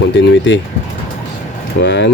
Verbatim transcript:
continuity. One,